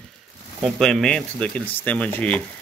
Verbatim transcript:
complemento daquele sistema de